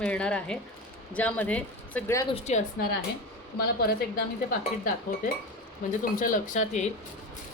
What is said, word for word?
मिळणार आहे, ज्यामध्ये सगळ्या गोष्टी असणार आहे. तुम्हाला परत एकदा मी ते पाकिट दाखवते म्हणजे तुमच्या लक्षात येईल.